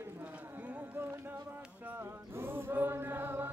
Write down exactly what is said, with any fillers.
నువ్వు